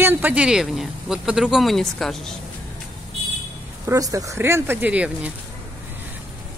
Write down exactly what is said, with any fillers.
Хрен по деревне, вот по-другому не скажешь. Просто хрен по деревне.